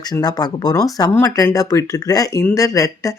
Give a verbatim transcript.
Collection தான் பார்க்க போகிறோம். செம்ம ட்ரெண்டாக போயிட்டுருக்கிற இந்த ரெட்டை